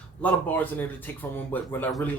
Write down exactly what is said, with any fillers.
a lot of bars in there to take from them, but what I really